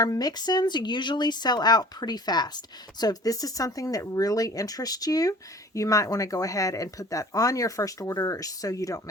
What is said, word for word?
Our mix-ins usually sell out pretty fast. So if this is something that really interests you, you might want to go ahead and put that on your first order so you don't